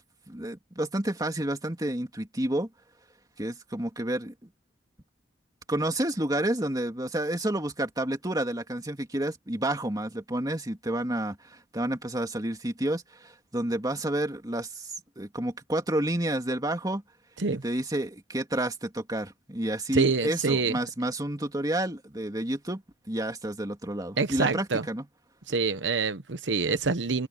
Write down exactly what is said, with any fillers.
eh, bastante fácil, bastante intuitivo, que es como que ver, ¿conoces lugares donde, o sea, es solo buscar tabletura de la canción que quieras y bajo más le pones y te van a, te van a empezar a salir sitios donde vas a ver las, eh, como que cuatro líneas del bajo y Sí, te dice qué traste tocar. Y así, sí, eso, sí, más, más un tutorial de, de YouTube, ya estás del otro lado. Y la exacto. práctica, ¿no? Sí, eh, pues sí, esas líneas